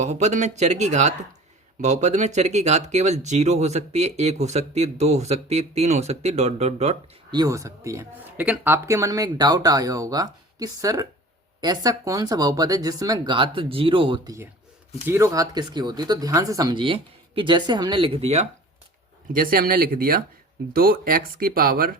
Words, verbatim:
बहुपद में चर की घात बहुपद में चर की घात केवल जीरो हो सकती है, एक हो सकती है, दो हो सकती है, तीन हो सकती है, डॉट डॉट डॉट ये हो सकती है। लेकिन आपके मन में एक डाउट आया होगा कि सर ऐसा कौन सा बहुपद है जिसमें घात जीरो होती है, जीरो घात किसकी होती है? तो ध्यान से समझिए कि जैसे हमने लिख दिया जैसे हमने लिख दिया दो एक्स की पावर